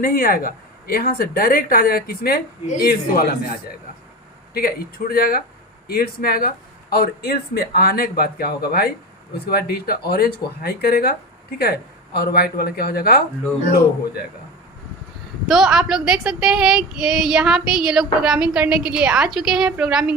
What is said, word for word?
नहीं आएगा, यहाँ से डायरेक्ट आ जाएगा किसमें, इल्स वाला में आ जाएगा। ठीक है, ये छूट जाएगा, इल्स में आएगा। और इल्स में आने के बाद क्या होगा भाई, उसके बाद डिजिटल ऑरेंज को हाई करेगा। ठीक है, और व्हाइट वाला क्या हो जाएगा, लो लो हो जाएगा। तो आप लोग देख सकते हैं कि यहाँ पे ये लोग प्रोग्रामिंग करने के लिए आ चुके हैं। प्रोग्रामिंग